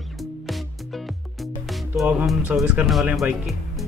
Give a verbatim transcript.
तो अब हम सर्विस करने वाले हैं बाइक की।